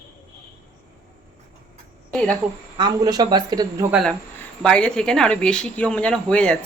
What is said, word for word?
এই দেখো আমগুলো সব বাস্কেটে ঢোকালাম, বাইরে থেকে না আরও বেশি কীরকম যেন হয়ে যাচ্ছে।